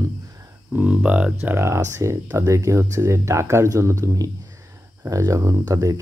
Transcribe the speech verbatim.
বা যারা আছে তাদেরকে হচ্ছে যে ডাকার জন্য তুমি যখন তাদেরকে